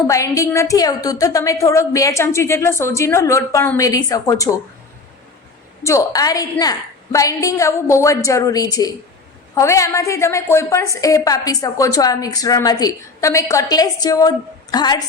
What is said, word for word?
Binding નથી આવતું તો તમે થોડોક બે ચમચી જેટલો સોજીનો લોટ પણ ઉમેરી શકો છો। જો આ રીતના બાઇન્ડિંગ આવવું બહુ જ જરૂરી છે। હવે આમાંથી તમે કોઈ પણ શેપ આપી શકો છો। આ મિક્સરમાંથી તમે કટલેસ જેવો હાર્ડ